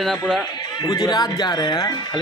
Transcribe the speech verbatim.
पूरा गुजरात जा रहे हैं।